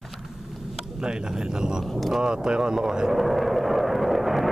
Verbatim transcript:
لا إله إلا الله. آه الطيران مرة حلو.